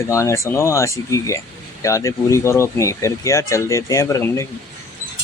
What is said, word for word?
गाने सुनो आशिकी के, यादें पूरी करो अपनी, फिर क्या चल देते हैं। पर हमने